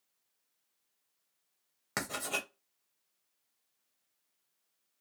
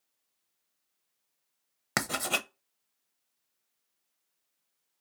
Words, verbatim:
(no speech)